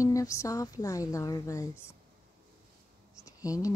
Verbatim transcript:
of sawfly larvas just hanging